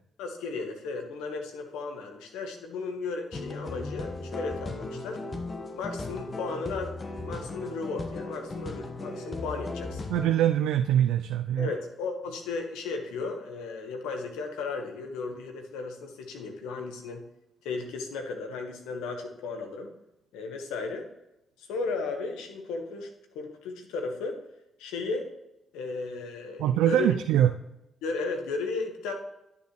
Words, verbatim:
Rastgele hedef. Evet, bunların hepsine puan vermişler. İşte bunun göre şey amacı şöyle tanımlamışlar. Maksimum puanına maksimum reward yani maksimum maksimum puan yapacaksın. Ödüllendirme yöntemiyle çağırıyor. Evet, o işte şey yapıyor. E, yapay zeka karar veriyor. Gördüğü hedefler arasında seçim yapıyor. Hangisinin tehlikesine kadar, hangisinden daha çok puan alırım e, vesaire. Sonra abi şimdi korkutucu, korkutucu tarafı şeyi e, kontrolden mi çıkıyor? Gö evet, görevi iptal